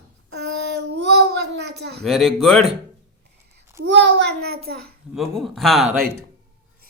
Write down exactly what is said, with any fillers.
वो वर्णाचा. Very good. वो वर्णाचा. बघू. हा राईट.